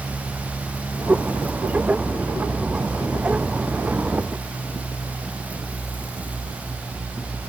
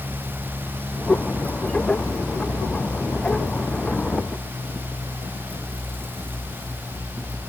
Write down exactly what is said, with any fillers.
(no speech)